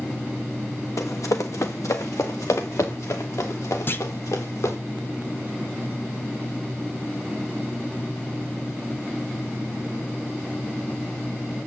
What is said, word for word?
(no speech)